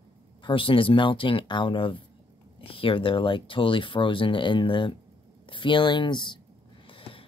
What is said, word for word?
person is melting out of here. They're like totally frozen in the feelings.